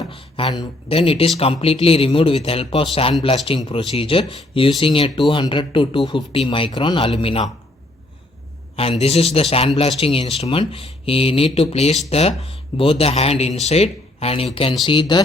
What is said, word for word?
and then it is completely removed with help of sandblasting procedure using a two hundred to two fifty micron alumina. And this is the sandblasting instrument. You need to place the both the hand inside and you can see the